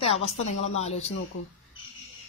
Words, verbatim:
അവസ്ഥ നിങ്ങളൊന്ന് ആലോചിച്ച് നോക്കൂ.